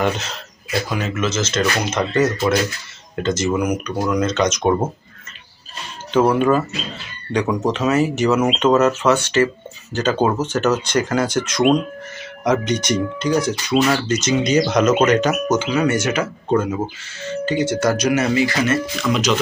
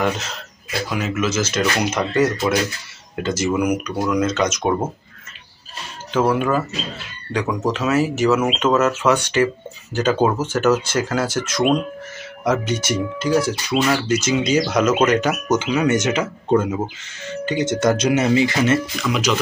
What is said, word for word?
আর এখন এগুলো জাস্ট এরকম থাকবে, এরপরে এটা জীবাণুমুক্তকরণের কাজ করব। তো বন্ধুরা দেখুন, প্রথমেই জীবাণুমুক্ত করার ফার্স্ট স্টেপ যেটা করব সেটা হচ্ছে এখানে আছে চুন আর ব্লিচিং। ঠিক আছে, চুন আর ব্লিচিং দিয়ে ভালো করে এটা প্রথমে মেঝেটা করে নেব। ঠিক আছে, তার জন্য আমি এখানে আমার যত